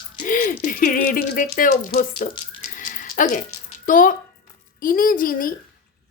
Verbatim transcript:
Reading দেখতে অভ্যস্ত। ওকে, তো ইনি যিনি